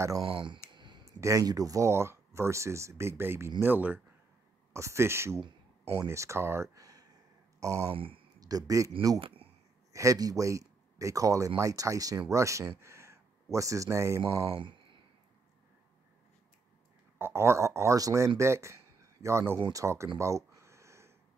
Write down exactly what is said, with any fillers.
um, Daniel Duval versus Big Baby Miller official on this card. Um, the big new heavyweight, they call it Mike Tyson Russian. What's his name? Um, Arslan Beck. Y'all know who I'm talking about.